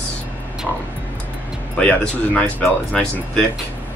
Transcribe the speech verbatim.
Um, but yeah, this was a nice belt. It's nice and thick.